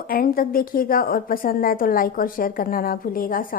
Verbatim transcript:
And तक देखिएगा और पसंद आए तो लाइक और शेयर करना ना भूलिएगा।